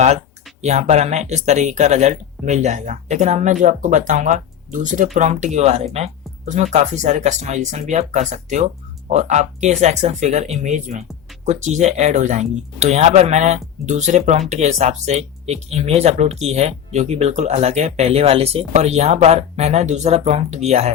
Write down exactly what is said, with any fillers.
बाद यहाँ पर हमें इस तरीके का रिजल्ट मिल जाएगा। लेकिन अब मैं जो आपको बताऊंगा दूसरे प्रॉम्प्ट के बारे में, उसमें काफ़ी सारे कस्टमाइजेशन भी आप कर सकते हो और आपके इस एक्शन फिगर इमेज में कुछ चीज़ें ऐड हो जाएंगी। तो यहाँ पर मैंने दूसरे प्रॉम्प्ट के हिसाब से एक इमेज अपलोड की है जो कि बिल्कुल अलग है पहले वाले से, और यहाँ पर मैंने दूसरा प्रॉम्प्ट दिया है